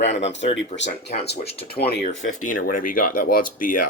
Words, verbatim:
rounded on thirty percent, can't switch to twenty or fifteen or whatever you got. That, well, it's B S.